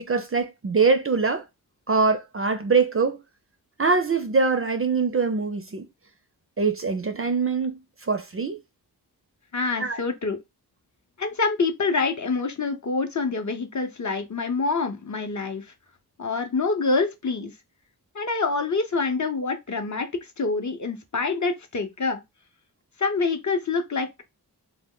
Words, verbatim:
Makers like Dare to Love or Heartbreaker as if they are riding into a movie scene. It's entertainment for free. Ah, so true. And some people write emotional quotes on their vehicles like, my mom, my life, or no girls, please. And I always wonder what dramatic story inspired that sticker. Some vehicles look like